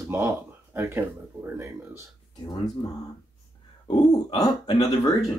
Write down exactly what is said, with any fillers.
mom. I can't remember what her name is. Dylan's mom. Ooh, oh, another virgin.